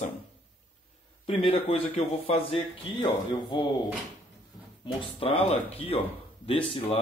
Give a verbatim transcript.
Primeira coisa que eu vou fazer aqui, ó, eu vou mostrá-la aqui, ó, desse lado.